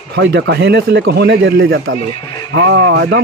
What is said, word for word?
भाई देखा हेने से लेकर होने ले जाता लो। हाँ एकदम